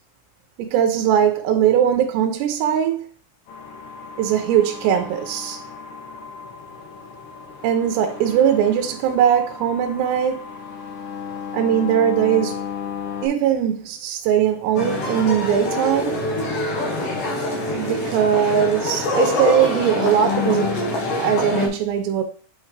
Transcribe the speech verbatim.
because it's like a little on the countryside. It's a huge campus, and it's like it's really dangerous to come back home at night. I mean, there are days even staying only in the daytime because I study a lot because, as I mentioned, I do a